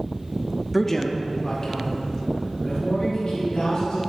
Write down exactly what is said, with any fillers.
True, Jim. Right, Calvin. But if Morgan can keep thousands of